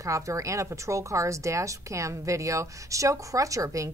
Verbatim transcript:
helicopter and a patrol car's dash cam video show Crutcher being